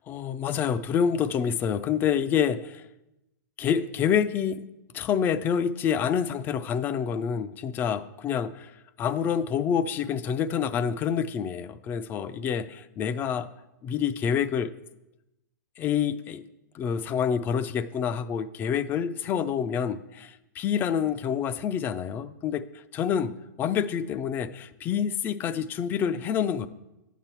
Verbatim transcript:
어 맞아요. 두려움도 좀 있어요. 근데 이게 계 계획이 처음에 되어 있지 않은 상태로 간다는 거는 진짜 그냥 아무런 도구 없이 그냥 전쟁터 나가는 그런 느낌이에요. 그래서 이게 내가 미리 계획을 A A 그 '상황이 벌어지겠구나.' 하고 계획을 세워 놓으면 B라는 경우가 생기잖아요. 근데 저는 완벽주의 때문에 B, C까지 준비를 해 놓는 거